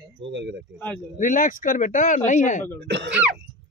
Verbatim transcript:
Relax कर बेटा, नहीं है।